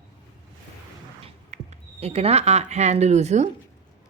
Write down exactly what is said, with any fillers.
ఇక్కడ hand loose